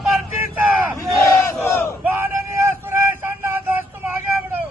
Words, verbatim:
पार्टीचा